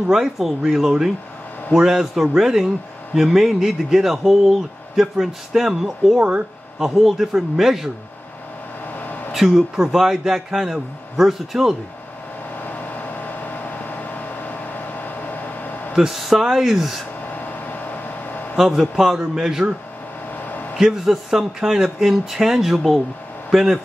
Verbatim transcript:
rifle reloading, whereas the Redding, you may need to get a whole different stem or a whole different measure to provide that kind of versatility. The size of the powder measure gives us some kind of intangible benefit